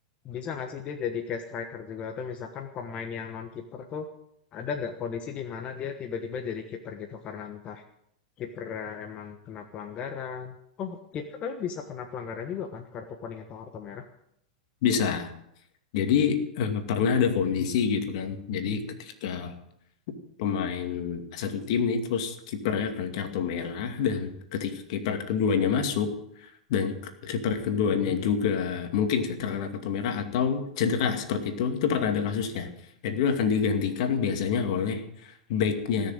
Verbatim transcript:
Bisa nggak sih dia jadi kayak striker juga atau misalkan pemain yang non kiper tuh ada nggak kondisi di mana dia tiba-tiba jadi kiper gitu karena entah kiper emang kena pelanggaran. Oh, kiper tapi bisa kena pelanggaran juga kan kartu kuning atau kartu merah. Bisa. Jadi eh, pernah ada kondisi gitu kan. Jadi ketika pemain satu tim nih terus kipernya kan kartu merah dan ketika kiper keduanya masuk dan kiper keduanya juga mungkin terkena kartu merah atau cedera seperti itu itu pernah ada kasusnya dan itu akan digantikan biasanya oleh backnya